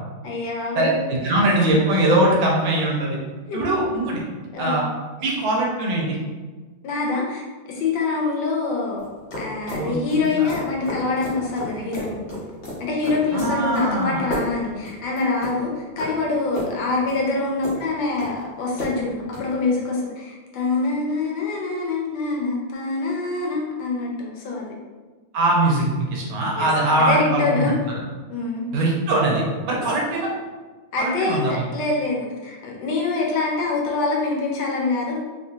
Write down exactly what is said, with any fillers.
అయ్య సరే బాబోయ్! ఇద్దరం రెండు చెప్పాం. ఏదో ఒకటి కన్ఫర్మ్ అయ్యుంటది. ఇప్పుడు ఇంకోటి ఆ! ఆహ్, మీ ఫేవరెట్ ట్యూన్ ఏంటి? నాదా 'సీతారాముల్లో' ఆహ్, అది ఓహ్! హీరోయిన్ సీతారామం. వాడిని కలవడానికొస్తారు కదా! హీరోని. అంటే హీరోని పిలుస్తారు "నువ్వు నాతో పాటు ఆ! రారా" అని. ఆమె రాదు. కానీ వాడు ఆర్మీ దగ్గర ఉన్నప్పుడు ఆమె వస్తది చూడు. అప్పుడు ఒక మ్యూజికొస్తది. తాననననననన తానాన అన్నట్టు. సో, అది. ఆ మ్యూజిక్ మీకిష్టమా? యెస్. అది అదే ఆహ్, రింగ్ టోను. పడుతుందంటారు. హ్మ్. రింగ్ టోన్ అది. మరి కలర్ ట్యూను? కలర్ అదే ట్యూన్ ఉందా ఇంకా. మీకు? లేదు లేదు. నేను ఎట్లా అంటే అవతల వాళ్ళకి వినిపించాలని గాదు.